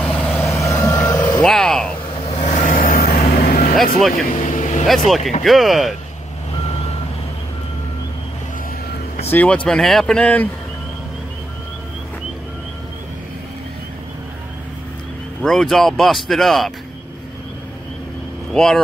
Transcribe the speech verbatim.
Wow. That's looking, that's looking good. See what's been happening? Road's all busted up. Water